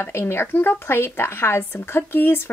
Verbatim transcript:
A American Girl plate that has some cookies from